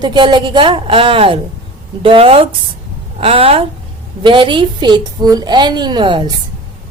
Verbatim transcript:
तो क्या लगेगा are. Dogs are very faithful animals.